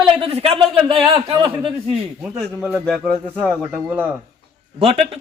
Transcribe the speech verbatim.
লাগতেছি কাম লাগলাম যাই হ্যাঁ কাম আছে দিতেছি হুন তো তুমি বলে ব্যাক করাতেছ গোটা বলা গোটা